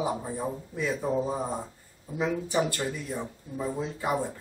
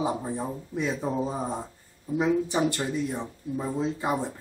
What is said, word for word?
男朋友咩多啊，咁樣爭取呢樣，唔係會較為平